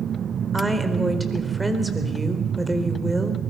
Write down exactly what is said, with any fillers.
I am going to be friends with you, whether you will